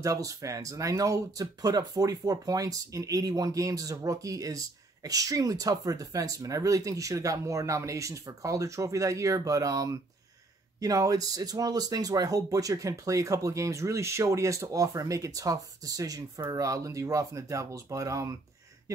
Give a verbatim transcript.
Devils fans. And I know to put up forty-four points in eighty-one games as a rookie is extremely tough for a defenseman. I really think he should have got more nominations for Calder Trophy that year, but um, you know, it's it's one of those things where I hope Butcher can play a couple of games, really show what he has to offer, and make a tough decision for uh, Lindy Ruff and the Devils. But um.